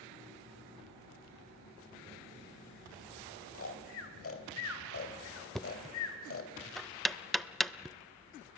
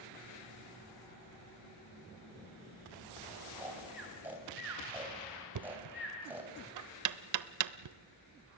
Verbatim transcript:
(no speech)